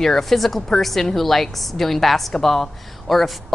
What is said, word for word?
You're a physical person who likes doing basketball, or a